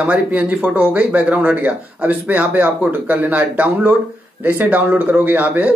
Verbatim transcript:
हमारी PNG photo हो गई, बैकग्राउंड हट गया। अब इस पे यहाँ पे आपको कर लेना है डाउनलोड। जैसे डाउनलोड करोगे यहाँ पे